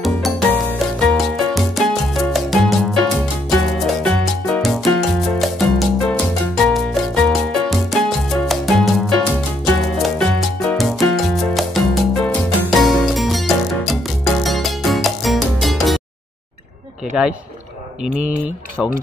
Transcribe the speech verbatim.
Oke guys, ini saung